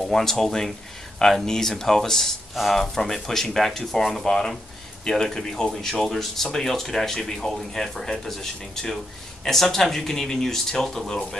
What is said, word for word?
One's holding uh, knees and pelvis uh, from it pushing back too far on the bottom. The other could be holding shoulders. Somebody else could actually be holding head for head positioning too. And sometimes you can even use tilt a little bit.